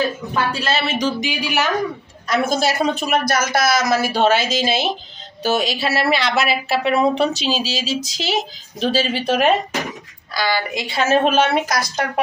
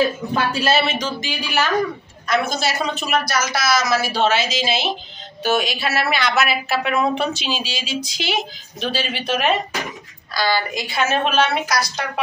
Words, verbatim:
পাতিলায় আমি দুধ দিয়ে দিলাম। আমি কিন্তু এখনো চুলার জালটা মানে ধরাই দেই নাই। তো এখানে আমি আবার এক কাপের মতন চিনি দিয়ে দিচ্ছি দুধের ভিতরে। আর এখানে হলো আমি কাস্টার্ড